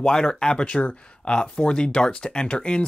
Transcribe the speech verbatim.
wider aperture uh, for the darts to enter in.